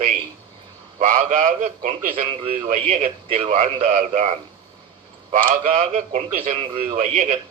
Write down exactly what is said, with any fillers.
சிறப்பை வாகாக கொண்டு சென்று வையகத்தில் வாழ்ந்தால்தான் வாகாக கொண்டு சென்று வையகத்தில்